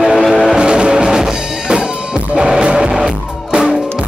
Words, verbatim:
(no speech)